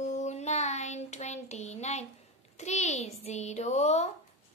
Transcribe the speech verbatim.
nine, twenty-nine. Three zero